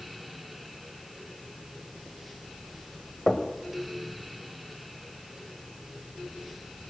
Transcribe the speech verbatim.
(no speech)